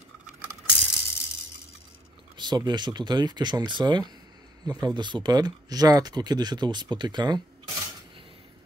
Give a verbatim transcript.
sobie jeszcze tutaj w kieszonce. Naprawdę super. Rzadko kiedy się to spotyka.